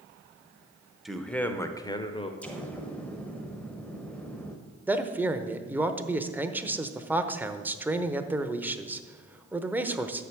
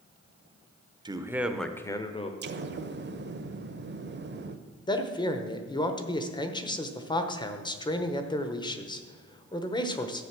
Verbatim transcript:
To him I cannot. Instead of fearing it, you ought to be as anxious as the foxhounds straining at their leashes, or the racehorses